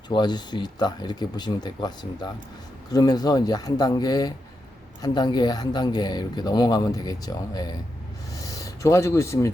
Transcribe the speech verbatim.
좋아질 수 있다, 이렇게 보시면 될 것 같습니다. 그러면서 이제 한 단계 한 단계 한 단계 이렇게 넘어가면 되겠죠. 예. 좋아지고 있습니다.